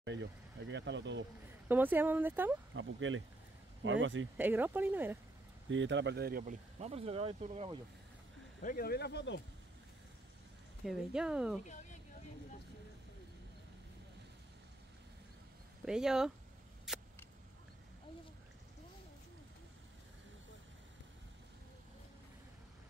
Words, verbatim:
Bello, hay que gastarlo todo. ¿Cómo se llama donde estamos? Apuquele, o algo así. ¿Higrópolis no era? Sí, esta es la parte de Higrópolis. No, pero si lo grabas tú, lo grabo yo. ¿Eh? ¿Quedó bien la foto? ¡Qué bello! Sí, quedó bien, quedó bien. Bello.